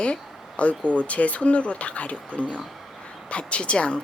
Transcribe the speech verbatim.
어이구 제 손으로 다 가렸군요. 다치지 않고